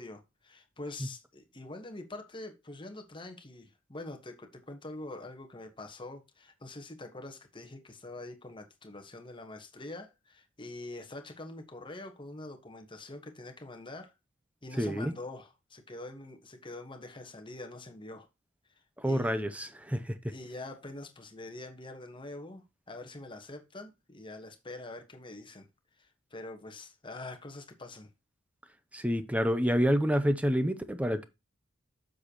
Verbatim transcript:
Tío. Pues igual de mi parte, pues yo ando tranqui. Bueno, te, cu- te cuento algo, algo que me pasó. No sé si te acuerdas que te dije que estaba ahí con la titulación de la maestría y estaba checando mi correo con una documentación que tenía que mandar y no se Sí. mandó. Se quedó en, se quedó en bandeja de salida, no se envió. Oh, Y, rayos. y ya apenas pues le di a enviar de nuevo, a ver si me la aceptan y ya la espera a ver qué me dicen. Pero pues, ah, cosas que pasan. Sí, claro. ¿Y había alguna fecha límite para que?